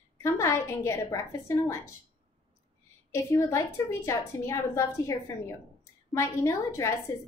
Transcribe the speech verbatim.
Come by and get a breakfast and a lunch. If you would like to reach out to me, I would love to hear from you. My email address is